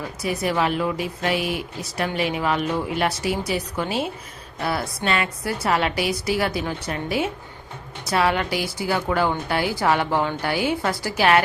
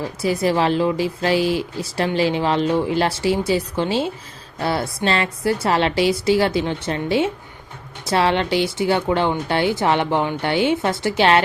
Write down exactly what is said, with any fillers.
చేసేవాళ్ళు, deep fry ఇష్టం లేని వాళ్ళు ఇలా స్టీమ్ చేసుకొని స్నాక్స్ చాలా టేస్టీగా తినొచ్చండి. చాలా టేస్టీగా కూడా ఉంటాయి, చాలా బాగుంటాయి. First carrot